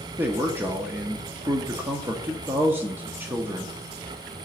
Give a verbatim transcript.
They were jolly and proved to comfort thousands of children.